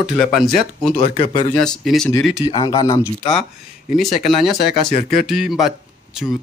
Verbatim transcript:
delapan Z untuk harga barunya ini sendiri di angka enam juta. Ini sekenanya saya kasih harga di empat juta.